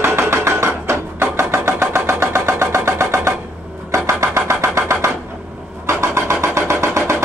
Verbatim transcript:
(no speech)